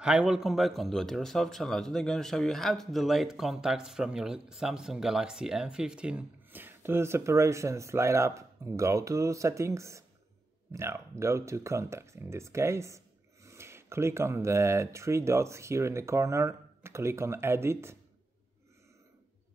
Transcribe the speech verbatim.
Hi, welcome back on Do It Yourself channel. Today I'm going to show you how to delete contacts from your Samsung Galaxy M fifteen. To do this operation, slide up, go to settings. Now go to contacts. In this case, click on the three dots here in the corner, click on edit.